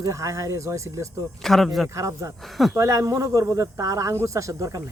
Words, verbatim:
যে high high রে জয় seedless তো খারাপ জাত খারাপ জাত তাহলে আমি মনে করবো যে তার আঙ্গুর চাষের দরকার নাই।